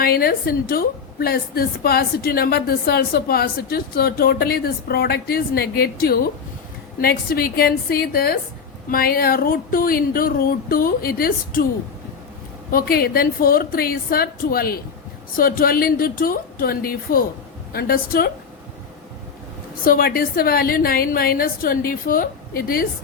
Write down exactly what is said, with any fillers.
minus into plus this positive number, this also positive. So totally this product is negative. Next we can see this my uh, root two into root two, it is two. Okay, then four threes are twelve. So twelve into two, twenty-four. Understood? So what is the value? nine minus twenty-four, it is